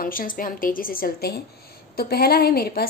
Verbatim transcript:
Functions पे हम तेजी से चलते हैं। तो पहला है मेरे पास